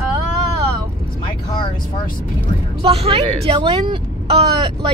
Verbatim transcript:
Oh. My car is far superior. Behind Dylan, uh, like.